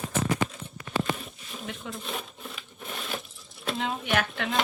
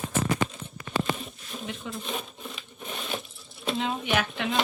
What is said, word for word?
বের করো নাও, একটা নাও।